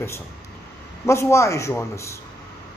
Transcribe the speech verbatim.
Mas why, Jonas?